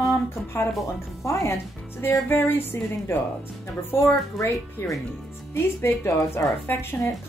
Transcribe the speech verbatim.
calm, compatible, and compliant, so they are very soothing dogs. Number four, Great Pyrenees. These big dogs are affectionate,